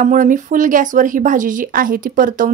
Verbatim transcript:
त्यामुळे मी फुल गॅसवर ही भाजी जी आहे ती परतवून